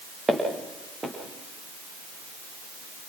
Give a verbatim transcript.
(no speech)